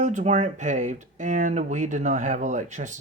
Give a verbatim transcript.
roads weren't paved, and we did not have electricity.